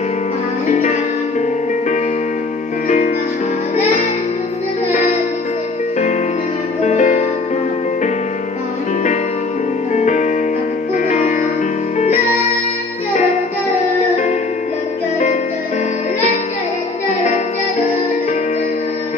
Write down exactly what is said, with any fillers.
(no speech)